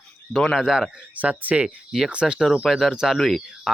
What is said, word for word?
दोन हजार सातशे एकसष्ट रुपये दर चालू आहे.